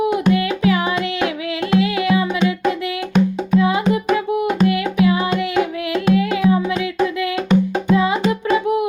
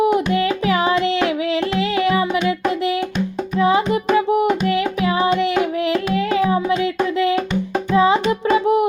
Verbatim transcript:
ਦੇ ਪਿਆਰੇ ਵੇਲੇ ਅੰਮ੍ਰਿਤ ਦੇ ਰਾਗ ਪ੍ਰਭੂ ਦੇ ਪਿਆਰੇ ਵੇਲੇ ਅੰਮ੍ਰਿਤ ਦੇ ਰਾਗ ਪ੍ਰਭੂ